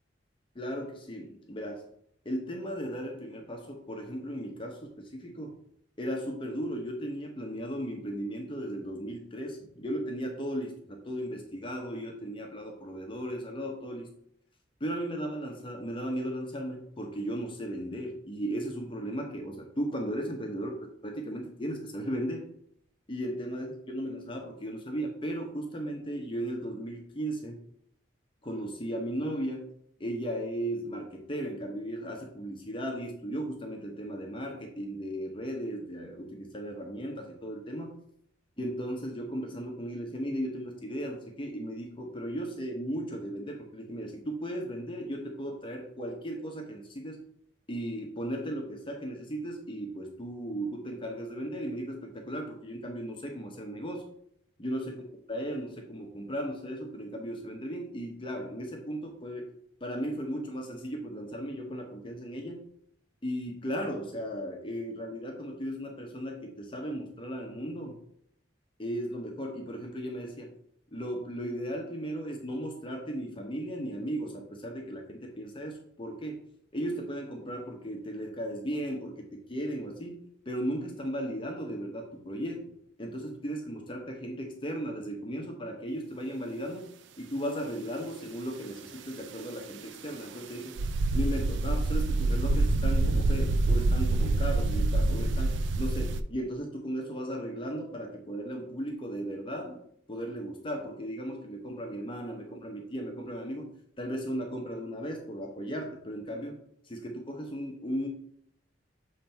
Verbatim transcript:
Claro que sí, verás, el tema de dar el primer paso, por ejemplo, en mi caso específico, era súper duro. Yo tenía planeado mi emprendimiento desde el dos mil trece. Yo lo tenía todo listo, o sea, todo investigado, yo tenía hablado a proveedores, hablado todo listo. Pero a mí me daba, lanzar, me daba miedo lanzarme porque yo no sé vender. Y ese es un problema que, o sea, tú cuando eres emprendedor pues, prácticamente tienes que saber vender. Y el tema es, yo no me lanzaba porque yo no sabía. Pero justamente yo en el dos mil quince conocí a mi novia, ella es marketera, en cambio ella hace publicidad y estudió justamente el tema de marketing, de redes, de utilizar herramientas y todo el tema. Y entonces yo conversando con ella le decía, mire, yo tengo esta idea, no sé qué, y me dijo, pero yo sé mucho de vender, porque le dije, mira, si tú puedes vender, yo te puedo traer cualquier cosa que necesites y ponerte lo que sea que necesites y pues tú, tú te encargas de vender. Y me dijo, espectacular, porque yo en cambio no sé cómo hacer negocio. Yo no sé cómo traer, no sé cómo comprar, no sé eso, pero en cambio se vende bien. Y claro, en ese punto fue, para mí fue mucho más sencillo pues lanzarme yo con la confianza en ella. Y claro, o sea, en realidad cuando tienes una persona que te sabe mostrar al mundo, es lo mejor. Y por ejemplo, ella me decía, lo, lo ideal primero es no mostrarte ni familia ni amigos, a pesar de que la gente piensa eso. ¿Por qué? Ellos te pueden comprar porque te les caes bien, porque te quieren o así, pero nunca están validando de verdad tu proyecto. Entonces tú tienes que mostrarte a gente externa desde el comienzo para que ellos te vayan validando y tú vas arreglando según lo que necesites de acuerdo a la gente externa. Entonces dices, mi método, ah, sabes que tus relojes están como feos, o están como caros, o están, no sé, y entonces tú con eso vas arreglando para que poderle a un público de verdad poderle gustar, porque digamos que me compra mi hermana, me compra mi tía, me compra mi amigo, tal vez sea una compra de una vez por apoyarte, pero en cambio, si es que tú coges un, un